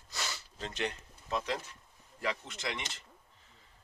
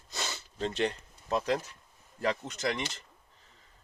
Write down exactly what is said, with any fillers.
będzie patent, jak uszczelnić